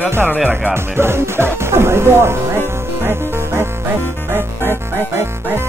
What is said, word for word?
In realtà non era carne. Ma è buono, eh?